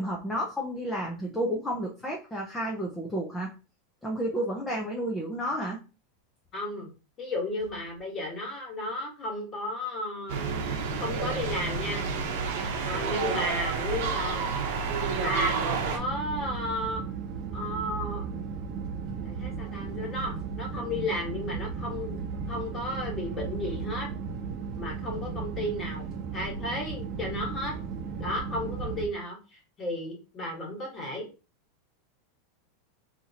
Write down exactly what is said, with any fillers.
hợp nó không đi làm thì tôi cũng không được phép khai người phụ thuộc hả? Trong khi tôi vẫn đang phải nuôi dưỡng nó hả? Không, ví dụ như mà bây giờ nó nó không có không có đi làm nha, nhưng mà nhưng mà là có uh, thấy sao ta, nó nó không đi làm nhưng mà nó không không có bị bệnh gì hết, mà không có công ty nào thay thế cho nó hết đó, không có công ty nào thì bà vẫn có thể